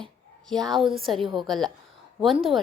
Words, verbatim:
ಯಾವುದು ಸರಿ ಹೋಗಲ್ಲ. ಒಂದು